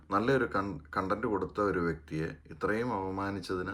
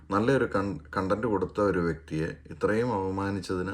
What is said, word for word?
നല്ലൊരു കൺ കണ്ടൻറ്റ് കൊടുത്ത ഒരു വ്യക്തിയെ ഇത്രയും അപമാനിച്ചതിന്